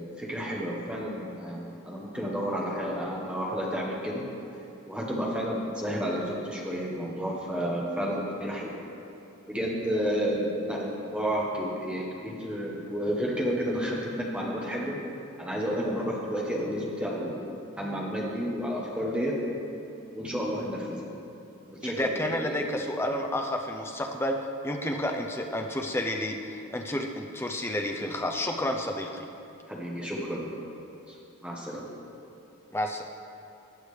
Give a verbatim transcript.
فكرة حلوة فعلًا. آآ أنا ممكن أدوّر على ح على واحدة تعمل كده، وهتبقى فعلًا بتسهّل على زوجتي شوية الموضوع، ففعلًا فكرة حلوة. بجد آه، لأ الموضوع ك كبير، وغير كده وكده دخّلت منّك معلومات حلوة. أنا عايز أقول لك أنا هاروح دلوقتي أقول لزوجتي على ال على المعلومات دي وعلى الأفكار ديّة، وإن شاء الله هننفذها. إذا متشكر كان جدًا. لديك سؤال آخر في المستقبل يمكنك أن ت- أن ترسل لي أن تر- أن ترسل لي في الخاص. شكرا صديقي. حبيبي شكرًا. مع السلامة. مع السلامة.